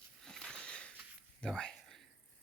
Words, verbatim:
Давай.